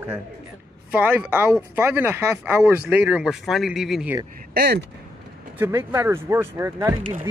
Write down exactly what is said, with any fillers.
Okay. Five hour, five and a half hours later, and we're finally leaving here. And to make matters worse, we're not even